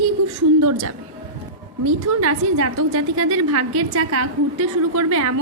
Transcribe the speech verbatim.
খুব সুন্দর যাবে। মিথুন রাশির জাতক জাতিকাদের ভাগ্যের চাকা ঘুরতে শুরু করবে এমন